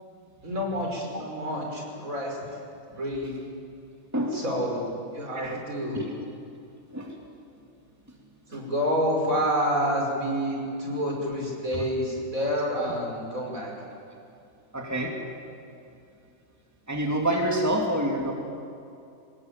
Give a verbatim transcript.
No much, no much rest, really. So you have to to go fast, be two or three days there and come back. Okay. And you go by yourself or you're not?